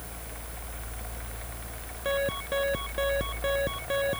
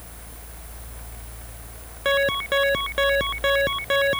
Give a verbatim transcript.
(no speech)